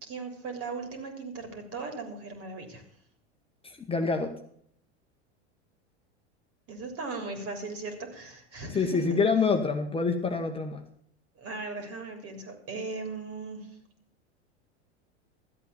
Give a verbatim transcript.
¿Quién fue la última que interpretó a la Mujer Maravilla? Gal Gadot. Eso estaba muy fácil, ¿cierto? Sí, sí, si quieres otra, me puedo disparar otra más. A ver, déjame pienso. Eh...